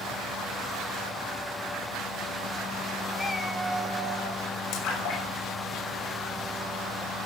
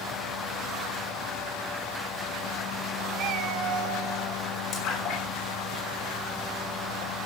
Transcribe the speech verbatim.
(no speech)